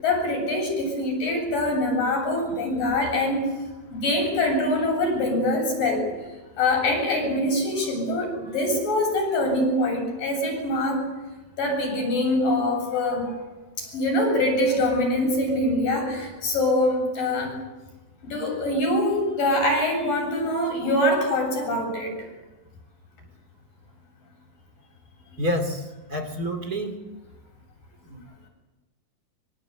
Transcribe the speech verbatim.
The British defeated the Nawab of Bengal and gained control over Bengal's wealth uh, and administration. So, this was the turning point as it marked the beginning of uh, you know British dominance in India. So, uh, do you? Uh, I want to know your thoughts about it. Yes, absolutely.